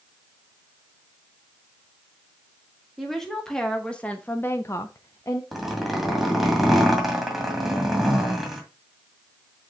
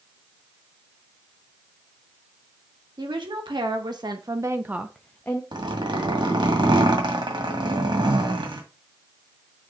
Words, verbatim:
The original pair were sent from Bangkok and